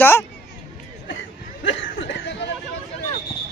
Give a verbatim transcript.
টা